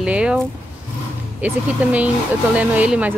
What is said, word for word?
Leo. Esse aqui também eu tô lendo ele, mas